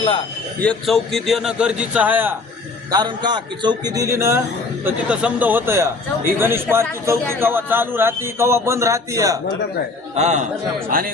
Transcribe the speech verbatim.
एक चौकी देणं गरजेचं आहे. कारण का की चौकी दिली ना तर तिथं समजा होतं या ही गणेश पार्कची चौकी कवा चालू राहते कवा बंद राहते या. हा आणि